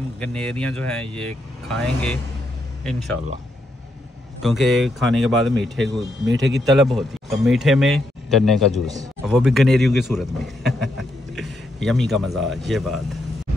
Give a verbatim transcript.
गन्नेरियाँ जो हैं ये खाएंगे इंशाल्लाह, क्योंकि खाने के बाद मीठे को मीठे की तलब होती है। तो मीठे में गन्ने का जूस, वो भी गन्नेरियों की सूरत में यमी का मज़ा, ये बात।